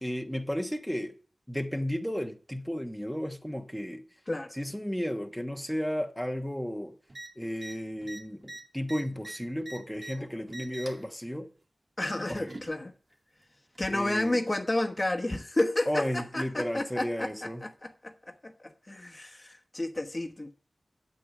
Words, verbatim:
Eh, me parece que dependiendo del tipo de miedo, es como que Claro, si es un miedo que no sea algo eh, tipo imposible, porque hay gente que le tiene miedo al vacío, oye, claro. Que no vean mi eh, cuenta bancaria. oye, literal sería eso. Chistecito.